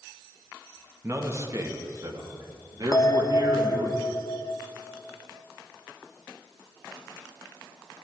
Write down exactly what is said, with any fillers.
None escape, said I. Therefore hear and do it.